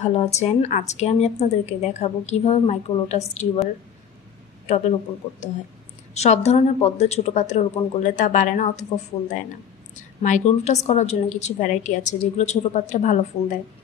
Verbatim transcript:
ভালো আছেন। আজকে আমি আপনাদেরকে দেখাবো কিভাবে মাইক্রোলোটাস টিউবার টবে রোপণ করতে হয়। সব ধরনের পদ্ম ছোট পাত্রে রোপণ করলে তা বাড়ে না অথবা ফুল দেয় না। মাইক্রোলোটাস করার জন্য কিছু ভ্যারাইটি আছে যেগুলো ছোট পাত্রে ভালো ফুল দেয়।